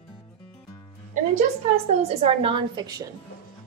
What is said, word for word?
And then just past those is our nonfiction.